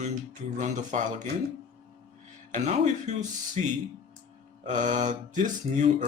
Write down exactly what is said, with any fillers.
going to run the file again, and now if you see uh, this new